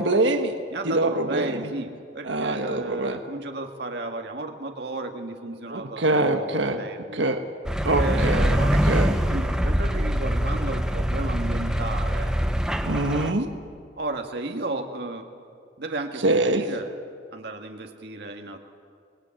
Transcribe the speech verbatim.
problemi, mi ha dato problemi, problemi. Sì, perché ah, ho problemi. cominciato a fare la varia motore, quindi funziona ok, ok, ok, ok, riguardando il problema ambientale, mm-hmm. ora se io eh, deve anche sì. andare ad investire in altri